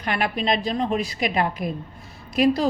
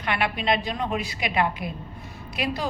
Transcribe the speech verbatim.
খানা পিনার জন্য হরিশকে ডাকেন, কিন্তু